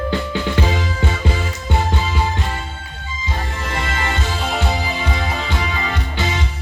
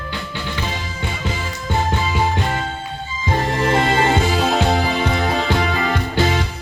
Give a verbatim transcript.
(no speech)